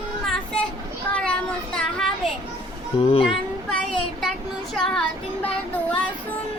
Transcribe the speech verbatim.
masih kora mustahabe dan pakai taknu syahatin berdua sun